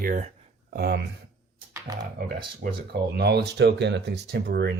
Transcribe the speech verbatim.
here. Um, uh, oh gosh, what is it called? Knowledge token. I think it's temporary